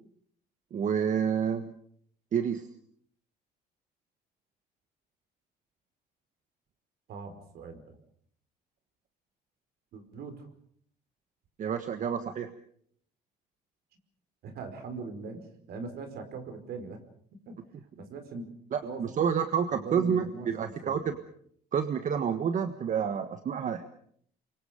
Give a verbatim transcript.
وإيريس. صعب السؤال ده. بلوتو يا باشا، إجابة صحيحة. الحمد لله. انا ما سمعتش على الكوكب الثاني ده. ما سمعتش إن- لا مش هو ده كوكب قزم، بيبقى في كواكب قزم كده موجودة بتبقى أسمائها